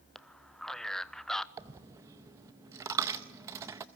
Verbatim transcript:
Cleared. Stop.